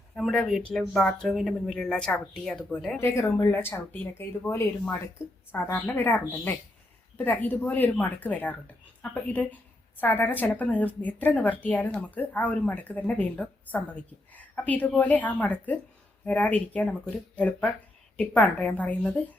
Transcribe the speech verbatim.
നമ്മുടെ വീട്ടിൽ ബാത്റൂമിൻ്റെ മുന്നിലുള്ള ചവിട്ടി, അതുപോലെ പ്രത്യേക റൂമിലുള്ള ചവിട്ടിയിലൊക്കെ ഇതുപോലെ ഒരു മടക്ക് സാധാരണ വരാറുണ്ടല്ലേ. അപ്പോൾ ഇതാ ഇതുപോലെ ഒരു മടക്ക് വരാറുണ്ട്. അപ്പോൾ ഇത് സാധാരണ ചിലപ്പോൾ നിർ എത്ര നിവർത്തിയാലും നമുക്ക് ആ ഒരു മടക്ക് തന്നെ വീണ്ടും സംഭവിക്കും. അപ്പോൾ ഇതുപോലെ ആ മടക്ക് വരാതിരിക്കാൻ നമുക്കൊരു എളുപ്പ ടിപ്പാണ് ഞാൻ പറയുന്നത്.